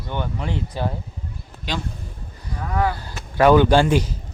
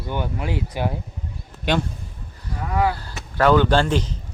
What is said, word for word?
જોવા મળી જ જાય. કેમ? હા, રાહુલ ગાંધી